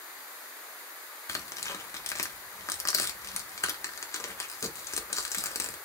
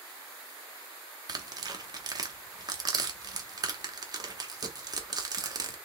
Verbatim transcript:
(no speech)